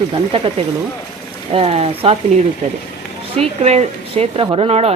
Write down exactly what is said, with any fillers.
ದಂತಕಥೆಗಳು ಸಾಥ್ ನೀಡುತ್ತದೆ. ಶ್ರೀ ಕ್ಷೇತ್ರ ಹೊರನಾಡು